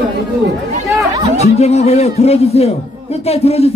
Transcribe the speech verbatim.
진정하고요. 들어주세요. 끝까지 들어주세요.